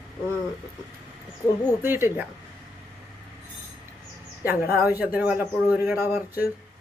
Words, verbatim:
കൊമ്പ് കുത്തിയിട്ടില്ല. ഞങ്ങളുടെ ആവശ്യത്തിന് വല്ലപ്പോഴും ഒരു കട പറിച്ച്